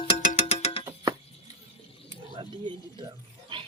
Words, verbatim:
দিয়ে দিতে হবে।